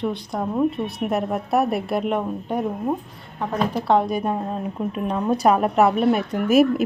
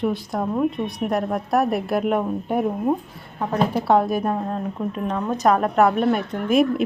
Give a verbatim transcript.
చూస్తాము. చూసిన తర్వాత దగ్గరలో ఉంటే రూము అప్పుడైతే కాల్ చేద్దామని అనుకుంటున్నాము. చాలా ప్రాబ్లం అవుతుంది.